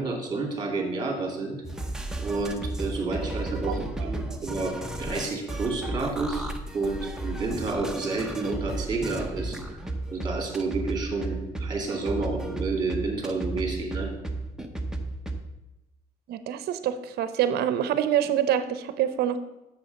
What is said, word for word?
Sonnentage im Jahr da sind. Und äh, soweit ich weiß, auch über dreißig plus Grad ist und im Winter auch selten unter zehn Grad ist. Also da ist wohl wirklich schon heißer Sommer und milde Winter so mäßig, ne? Ja, das ist doch krass. Ja, habe ich mir schon gedacht. Ich habe ja vor noch